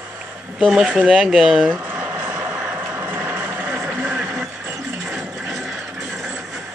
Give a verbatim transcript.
So much for that gun.